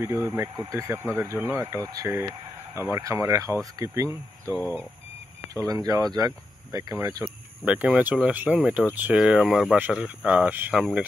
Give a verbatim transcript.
Video make করতেছি আপনাদের জন্য। এটা হচ্ছে আমার খামারের হাউসকিপিং। তো চলেন যাওয়া যাক। ব্যাক ক্যামেরায় চল ব্যাক ক্যামেরায় চলে আসলাম। এটা হচ্ছে আমার বাসার সামনের